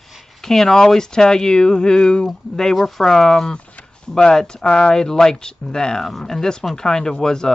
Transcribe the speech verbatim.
Can't always tell you who they were from, but I liked them. And this one kind of was a